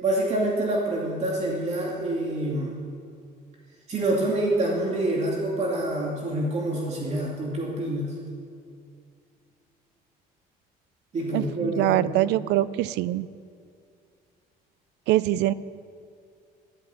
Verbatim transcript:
Básicamente la pregunta sería eh, si nosotros necesitamos liderazgo para surgir como sociedad. ¿Tú qué opinas? ¿Y por Uf, qué lo la verdad yo creo que sí, que sí se